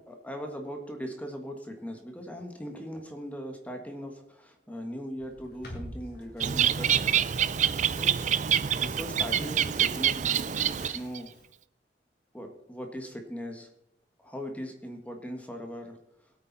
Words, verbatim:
Uh, I was about to discuss about fitness because I am thinking from the starting of uh, new year to do something regarding fitness. Before starting with fitness, we should know what what is fitness, how it is important for our